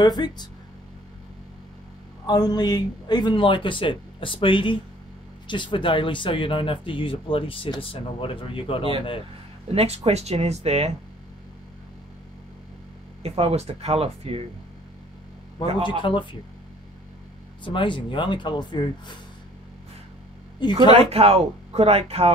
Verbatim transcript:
perfect. Only, even like I said, a speedy, just for daily, so you don't have to use a bloody Citizen or whatever you got yeah. on there. The next question is there, if I was to colour few. Why would you colour few? It's amazing. You only colour few. You could I cull? Could I cull?